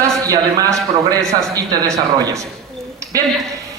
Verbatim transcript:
y además progresas y te desarrollas. Bien,